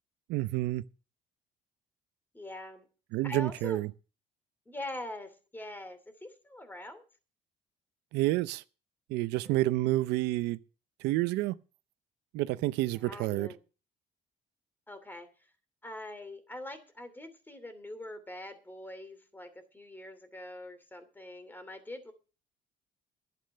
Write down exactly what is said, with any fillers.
Mhm. Yeah. Or I Jim also Carrey. Yes, yes. Is he still around? He is. He just made a movie two years ago, but I think he's retired. Imagine. Okay. I I liked I did see the newer Bad Boys like a few years ago or something. Um, I did